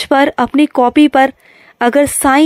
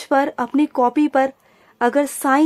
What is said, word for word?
पर अपनी कॉपी पर अगर साइन